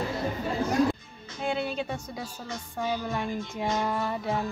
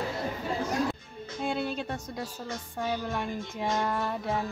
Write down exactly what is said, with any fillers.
Akhirnya kita sudah selesai belanja dan